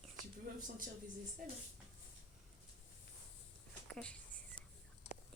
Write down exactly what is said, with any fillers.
Tu peux même sentir des aisselles.